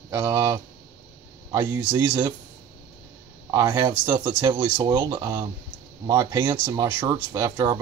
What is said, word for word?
Uh, I use these if I have stuff that's heavily soiled. Um, my pants and my shirts, after I